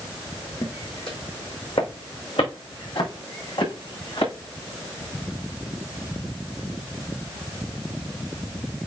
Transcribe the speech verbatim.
(no speech)